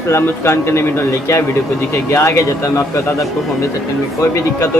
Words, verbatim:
सलामत खान के नए वीडियो लेके आया, वीडियो को दिखेगा आगे जाता मैं आपको बताता परफॉर्मेंस सेक्शन में कोई भी दिक्कत हो